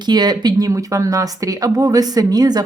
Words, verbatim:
які піднімуть вам настрій, або ви самі